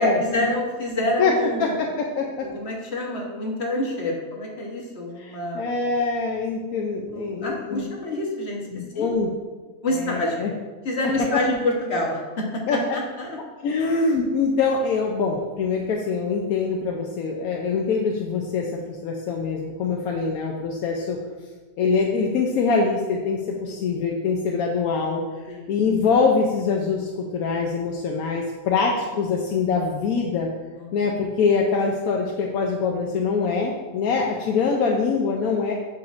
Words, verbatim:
Fizeram fizeram um como é que chama? Um internship, como é que é isso? Uma É, enten um ah, como en chama isso gente? Esqueci. um Um estágio. é Fizeram um estágio em Portugal. Então eu bom, primeiro que assim, eu entendo pra você eh, eu entendo de você essa frustração mesmo, como eu falei, né, o processo ele é ele tem que ser realista, ele tem que ser possível, ele tem que ser gradual, Sim. e envolve esses ajustes culturais, emocionais, práticos, assim, da vida, Uhum. né, porque aquela história de que é quase igual ao Brasil, não é, né, tirando a língua, não é.